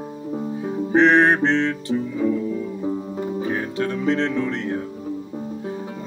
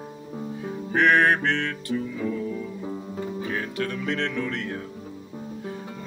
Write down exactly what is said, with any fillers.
Maybe tomorrow, can't tell the minute nor the hour.